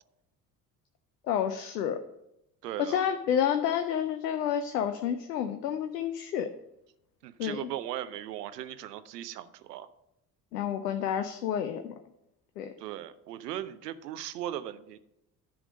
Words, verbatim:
倒是。我现对的，在比较担心的是这个小程序我们登不进去。嗯，这个对，问我也没用啊，这你只能自己想辙啊。那我跟大家说一下吧。对。对，我觉得你这不是说的问题，